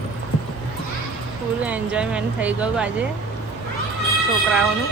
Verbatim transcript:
ફૂલ enjoyment થઈ ગયું આજે છોકરાઓનું.